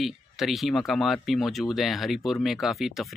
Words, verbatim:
तरीही मकामात भी मौजूद हैं। हरिपुर में काफ़ी तफरी